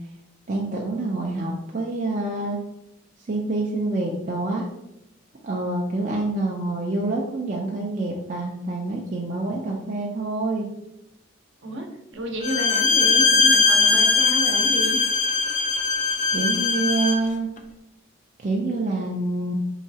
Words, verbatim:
đang tưởng là ngồi học với uh, xê vê xin việc đồ á, ờ, kiểu ai ngờ ngồi vô lớp hướng dẫn khởi nghiệp và toàn nói chuyện mở quán cà phê thôi. Ủa, ủa vậy bà làm gì? Bà đi nhận phòng bà sao? Bà làm gì? Kiểu như uh, kiểu như là